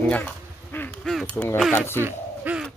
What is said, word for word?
nha, bổ sung canxi.